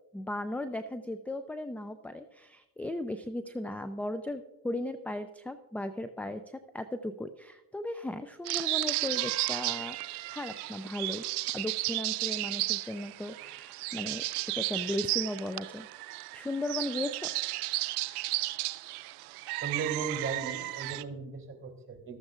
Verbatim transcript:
বানর দেখা যেতেও পারে, নাও পারে। এর বেশি কিছু না, বড়জোর হরিণের পায়ের ছাপ, বাঘের পায়ের ছাপ, এতটুকুই। তবে হ্যাঁ, সুন্দরবনের পরিবেশটা খারাপ না, ভালোই। আর দক্ষিণাঞ্চলের মানুষের জন্য তো মানে এটা একটা ব্লেসিংও বলা যায়। সুন্দরবন গিয়েছো? সুন্দরবন যাইনি, ওই জন্য জিজ্ঞাসা করছি আর কি।